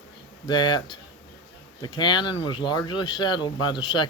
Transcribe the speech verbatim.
that the canon was largely settled by the Second